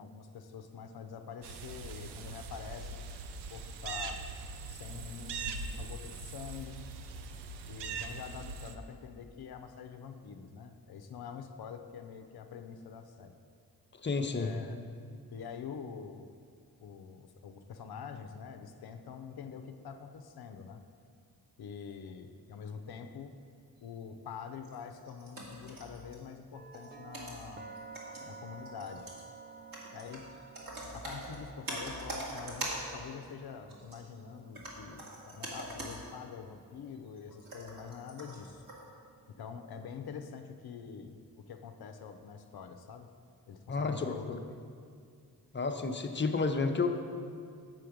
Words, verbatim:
Algumas pessoas começam a desaparecer, quando reaparecem, o corpo está sem uma gota de sangue. E então já dá, já dá para entender que é uma série de vampiros, né? Isso não é um spoiler, porque é meio que a premissa da série. Sim, sim. É, e aí o, o, os personagens, né, eles tentam entender o que está acontecendo, né? E, e ao mesmo tempo o padre vai se tornando uma figura cada vez mais importante na, na comunidade. E aí, a partir disso que eu falei, talvez eu esteja imaginando que não dá para ver o padre ou o vampiro e essas coisas, mas não é nada disso. Então é bem interessante o que, o que acontece na história, sabe? Eles ah, isso... ah, sim, esse tipo mais ou menos que eu